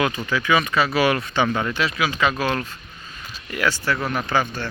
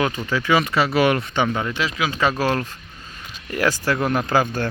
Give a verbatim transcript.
Tutaj piątka Golf, tam dalej też piątka Golf. Jest tego naprawdę